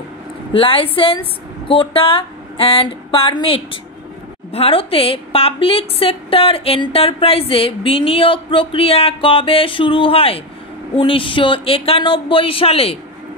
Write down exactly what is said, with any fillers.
Licence, quota and permit. ভারতে public sector এন্টারপ্রাইজে বিনিয়োগ প্রক্রিয়া কবে শুরু হয়? উনিশশো একানব্বই সালে।